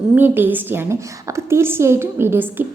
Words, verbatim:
ടേസ്റ്റിയാണ്. അപ്പോൾ തീർച്ചയായിട്ടും വീഡിയോ സ്കിപ്പ്